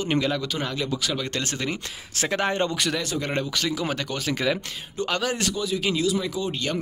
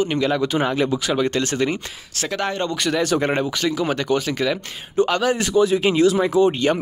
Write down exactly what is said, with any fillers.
ನಿಮಗೆಲ್ಲ ಗೊತ್ತು, ನಾನು ಆಗಲೇ ಬುಕ್ಸ್ಗಳ ಬಗ್ಗೆ ತಿಳಿಸಿದ್ದೀನಿ. ಸಖತ್ತಾಗಿರೋ ಬುಕ್ಸ್ ಇದೆ. ಸೊ ಕೆಳಗಡೆ ಬುಕ್ಸ್ ಲಿಂಕು ಮತ್ತು ಕೋರ್ಸ್ ಲಿಂಕ್ ಇದೆ. To our this course you can use my code M